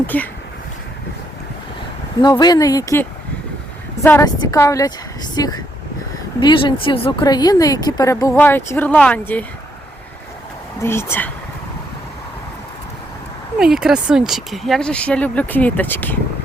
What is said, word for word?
Новини, які зараз цікавлять всіх біженців з України, які перебувають в Ірландії. Дивіться. Мої красунчики, як же ж я люблю квіточки.